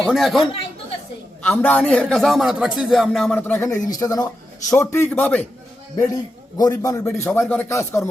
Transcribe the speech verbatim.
এখন এখন আমরা আনি এর কাছে আমানত রাখছি যে আপনি আমানত রাখেন এই জিনিসটা যেন সঠিকভাবে বেডি গরিব মানুষ বেডি সবাই করে কাজকর্ম